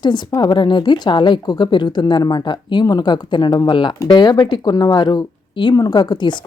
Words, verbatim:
Resistance power అనేది చాలా ఎక్కువగా పెరుగుతుంది అనమాట ఈ మునగాకు తినడం వల్ల. డయాబెటిక్ ఉన్నవారు ఈ మునగాకు తీసుకు